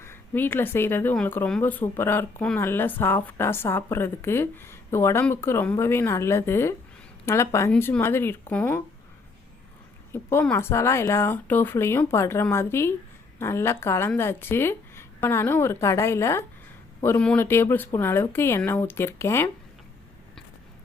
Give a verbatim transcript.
வீட்டில் செய்கிறது உங்களுக்கு ரொம்ப சூப்பராக இருக்கும். நல்லா சாஃப்டாக சாப்பிட்றதுக்கு இது உடம்புக்கு ரொம்பவே நல்லது. நல்லா பஞ்சு மாதிரி இருக்கும். இப்போது மசாலா எல்லா டோஃப்லேயும் படுற மாதிரி நல்லா கலந்தாச்சு. இப்போ நான் ஒரு கடாயில் ஒரு மூணு டேபிள் ஸ்பூன் அளவுக்கு எண்ணெய் ஊற்றிருக்கேன்.